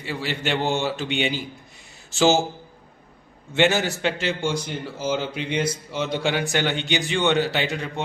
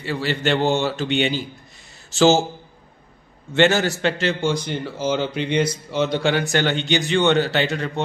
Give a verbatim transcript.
if, if there were to be any. So when a respective person or a previous or the current seller, he gives you a title report